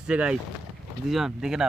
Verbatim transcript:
Guys দুজন দেখে নাও।